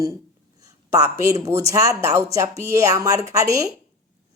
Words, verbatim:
পাপের বোঝা দাও চাপিয়ে আমার ঘাড়ে।